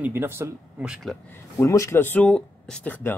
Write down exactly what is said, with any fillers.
بنفس المشكلة، والمشكلة سوء استخدام.